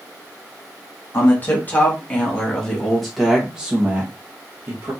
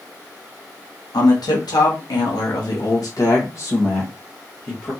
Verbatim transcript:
On the tip-top antler of the old stag sumac, a